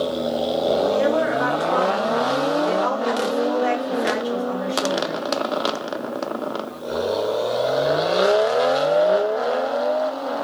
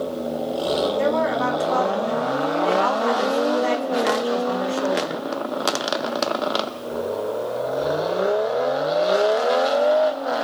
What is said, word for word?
There were about twelve of them. They all had their school bags and satchels on their shoulders.